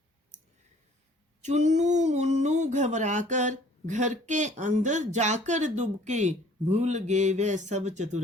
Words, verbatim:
चुन्नू मुन्नू घबराकर घर के अंदर जाकर दुबके, भूल गए वे सब चतुराई।